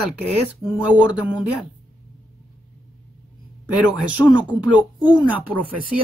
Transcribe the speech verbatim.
que es un nuevo orden mundial. Pero Jesús no cumplió una profecía